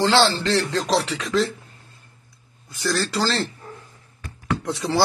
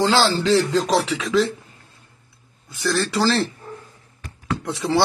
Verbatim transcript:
On a décortiqué, vous serez étonnés. Parce que moi,